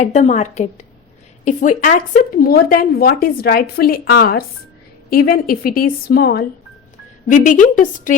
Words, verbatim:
at the market. If we accept more than what is rightfully ours, even if it is small, we begin to stray